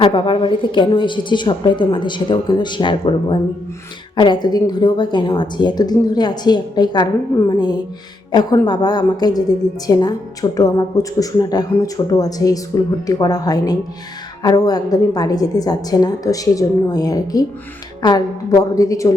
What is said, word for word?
আর বাবার বাড়িতে কেন এসেছি সবটাই তোমাদের সাথেও কিন্তু শেয়ার করব আমি। আর এতদিন ধরেও বা কেন আছি, এতদিন ধরে আছি একটাই কারণ, মানে এখন বাবা আমাকে যেতে দিচ্ছে না। ছোট আমার পুচকুসোনাটা এখনও ছোট আছে, স্কুল ভর্তি করা হয় নাই, আর ও একদমই বাড়ি যেতে চাচ্ছে না, তো সেই জন্যই আর কি। আর বড় দিদি চলে